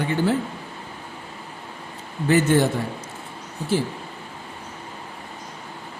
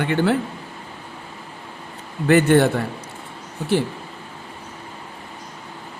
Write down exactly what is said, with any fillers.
Market में बेच दिया जाता है। ओके,